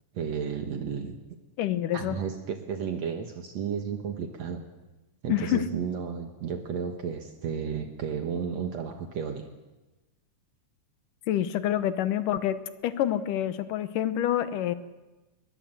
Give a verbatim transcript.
El, El ingreso. es que, es que es el ingreso, sí, es bien complicado. Entonces, no, yo creo que, este, que un, un trabajo que odie. Sí, yo creo que también porque es como que yo, por ejemplo, eh,